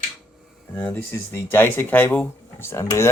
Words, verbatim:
Uh, this is the data cable, just undo that.